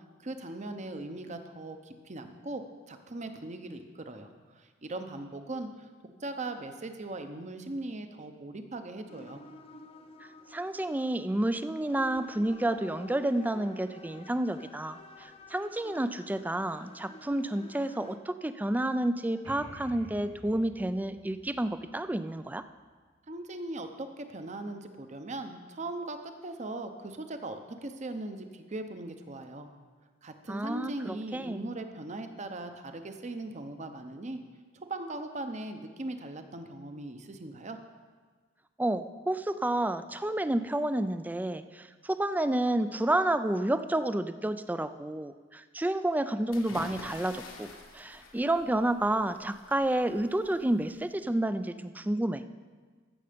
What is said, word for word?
그 장면의 의미가 더 깊이 남고 작품의 분위기를 이끌어요. 이런 반복은 독자가 메시지와 인물 심리에 더 몰입하게 해줘요. 상징이 인물 심리나 분위기와도 연결된다는 게 되게 인상적이다. 상징이나 주제가 작품 전체에서 어떻게 변화하는지 파악하는 게 도움이 되는 읽기 방법이 따로 있는 거야? 상징이 어떻게 변화하는지 보려면 처음과 끝에서 그 소재가 어떻게 쓰였는지 비교해 보는 게 좋아요. 같은 아, 상징이 그렇게? 인물의 변화에 따라 다르게 쓰이는 경우가 많으니 초반과 후반에 느낌이 달랐던 경험이 있으신가요? 어, 호수가 처음에는 평온했는데 후반에는 불안하고 위협적으로 느껴지더라고. 주인공의 감정도 많이 달라졌고. 이런 변화가 작가의 의도적인 메시지 전달인지 좀 궁금해.